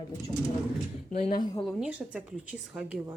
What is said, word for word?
Для чого? Ну і найголовніше це ключі з Хагі Вагі.